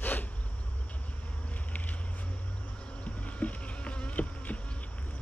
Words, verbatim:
(no speech)